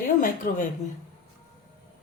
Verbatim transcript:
Microwave में।